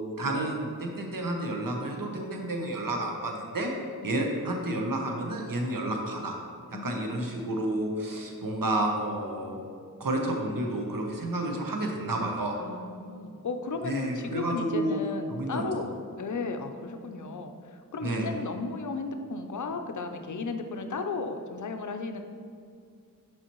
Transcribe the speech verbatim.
다른 땡땡땡한테 연락을 해도 땡땡땡은 연락을 안 받는데 얘한테 연락하면은 얘는 연락 받아. 약간 이런 식으로 뭔가 어, 거래처 분들도 그렇게 생각을 좀 하게 됐나 봐요. 어 그러면은 네, 지금은 그래가지고 이제는 고민이 따로 많죠. 예. 아 그러셨군요. 그럼 이제는 네. 업무용 핸드폰과 그다음에 개인 핸드폰을 따로 좀 사용을 하시는